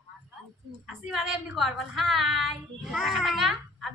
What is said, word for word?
আসি মানে এমনি কর বল হাই টাকা টাকা